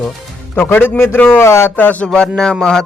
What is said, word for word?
તો ખેડૂત મિત્રો આ હતા સવારના મહત્વ